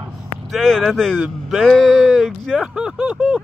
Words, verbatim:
Damn, that thing's big, yo.